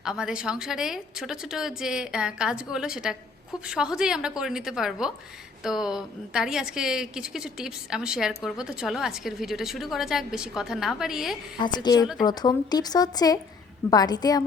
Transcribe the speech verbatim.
আমাদের সংসারে ছোট ছোট যে কাজগুলো সেটা খুব সহজেই আমরা করে নিতে পারবো। তো তারই আজকে কিছু কিছু টিপস আমি শেয়ার করব। তো চলো আজকের ভিডিওটা শুরু করা যাক, বেশি কথা না বাড়িয়ে। আজকে প্রথম টিপস হচ্ছে, বাড়িতে